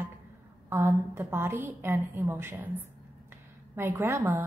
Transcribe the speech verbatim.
on the body and emotions. My grandma